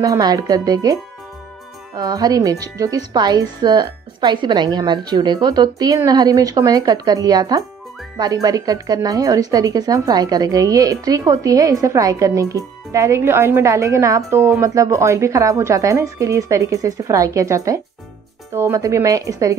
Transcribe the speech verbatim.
में हम ऐड कर देंगे हरी मिर्च, जो कि स्पाइस स्पाइसी बनाएंगे हमारे चिवड़े को। तो तीन हरी मिर्च को मैंने कट कर लिया था, बारीक बारीक कट करना है और इस तरीके से हम फ्राई करेंगे। ये ट्रिक होती है इसे फ्राई करने की। डायरेक्टली ऑयल में डालेंगे ना आप तो मतलब ऑयल भी ख़राब हो जाता है ना, इसके लिए इस तरीके से इसे फ्राई किया जाता है। तो मतलब ये मैं इस तरीके